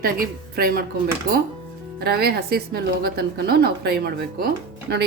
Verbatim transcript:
Fry ಮಾಡ್ಕೊಬೇಕು. ರವೆ ಹಸಿ ಸ್ಮೆಲ್ ಹೋಗೋ ತನಕ ನಾವು ಫ್ರೈ ಮಾಡಬೇಕು ನೋಡಿ.